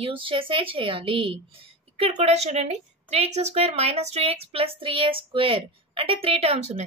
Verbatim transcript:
Use చేసే చేయాలి. ఇక్కడ కూడా చూడండి three X square minus two X plus three ఏ స్క్వేర్ అంటే త్రీ టర్మ్స్ ఉన్నాయి.